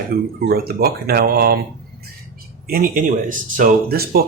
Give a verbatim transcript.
who, who wrote the book. Now, um, any, anyways, so this book